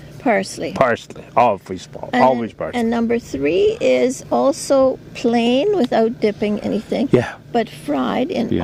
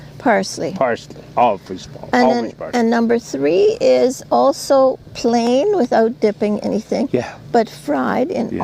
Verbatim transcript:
Parsley. Parsley. Always, always then, parsley. And number three is also plain without dipping anything. Yeah. But fried in yeah.